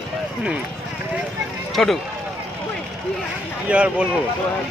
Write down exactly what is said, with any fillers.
ছোটু কি আর বলবো।